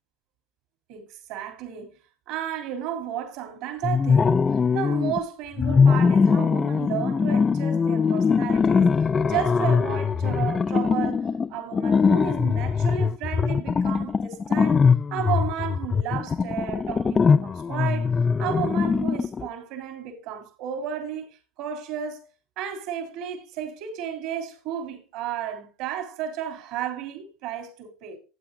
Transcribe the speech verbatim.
Exactly. And you know what? Sometimes I think the most painful part is how women learn to adjust their personalities just to avoid tr- trouble. A woman who is naturally friendly becomes distant. A woman who loves ta- talking becomes quiet. A woman who is confident becomes overly cautious. And safely, safety changes who we are. That's such a heavy price to pay.